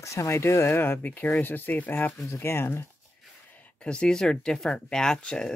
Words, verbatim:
Next time I do it, I'd be curious to see if it happens again. Because these are different batches.